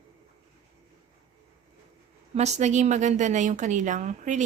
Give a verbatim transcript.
mas naging maganda na yung kanilang relationship.